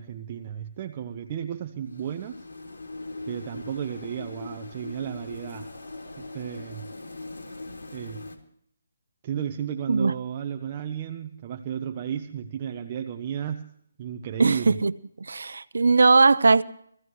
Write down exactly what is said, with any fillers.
Argentina, ¿viste? Como que tiene cosas buenas, pero tampoco es que te diga, wow, che, mirá la variedad. Eh, eh, siento que siempre cuando hablo con alguien, capaz que de otro país, me tiene una cantidad de comidas increíble. No, acá